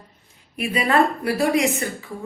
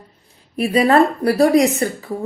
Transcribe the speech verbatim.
இதனால் மெதோடியஸிற்கு